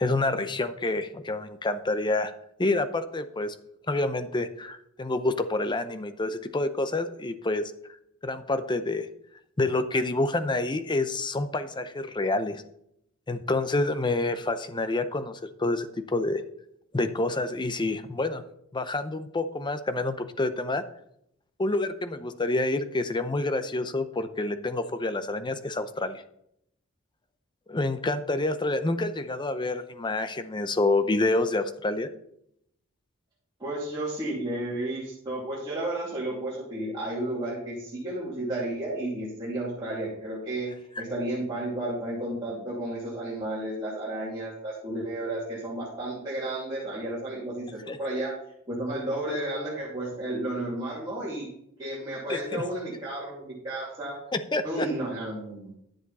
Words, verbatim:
Es una región que que me encantaría ir. Aparte, pues, obviamente, tengo gusto por el anime y todo ese tipo de cosas, y pues, gran parte de de lo que dibujan ahí es son paisajes reales. Entonces, me fascinaría conocer todo ese tipo de de cosas. Y sí, bueno, bajando un poco más, cambiando un poquito de tema, un lugar que me gustaría ir, que sería muy gracioso porque le tengo fobia a las arañas, es Australia. Me encantaría Australia. ¿Nunca has llegado a ver imágenes o videos de Australia? Pues yo sí, le he visto, pues yo la verdad soy lo opuesto a ti. Hay un lugar que sí que me visitaría y ese sería Australia. Creo que estaría en pánico al estar en contacto con esos animales, las arañas, las culebras, que son bastante grandes. Allá los, ani- los insectos por allá, pues son el doble de grandes que pues el- lo normal, ¿no? Y que me aparezca uno en mi carro, en mi casa. Mm, no, no, no, no.